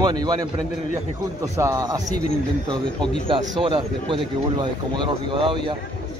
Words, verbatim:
Bueno, y van a emprender el viaje juntos a, a Sebring dentro de poquitas horas, después de que vuelva de Comodoro Rivadavia.